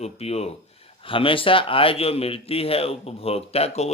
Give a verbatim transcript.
उपयोग। हमेशा आय जो मिलती है उपभोक्ता को